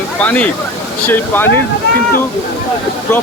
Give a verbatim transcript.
পানি সেই পানির কিন্তু